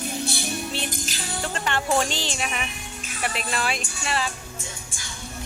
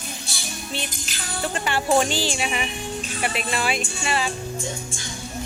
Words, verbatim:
มีตุ๊กตาโพนี่นะคะกับเด็กน้อยน่ารัก